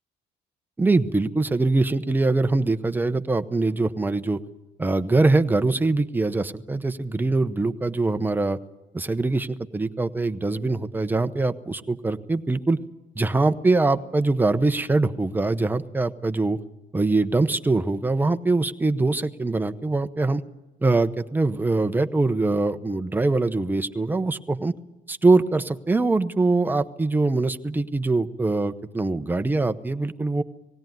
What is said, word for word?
नहीं, बिल्कुल सेग्रीगेशन के लिए अगर हम देखा जाएगा तो आपने जो हमारी जो अ, घर है, घरों से ही भी किया जा सकता है। जैसे ग्रीन और ब्लू का जो हमारा सेग्रीगेशन का तरीका होता है, एक डस्टबिन होता है जहाँ पे आप उसको करके बिल्कुल जहाँ पे आपका जो गार्बेज शेड होगा, जहाँ पे आपका जो अ, ये डंप स्टोर होगा, वहाँ पे उसके दो सेक्शन बना के वहाँ पे हम अ, कहते हैं ना व वेट और अ, ड्राई वाला जो वेस्ट होगा उसको हम स्टोर कर सकते हैं और जो आपकी जो म्युनिसिपैलिटी की जो अ, कहते हैं ना वो गाड़ियाँ आती है बिल्कुल वो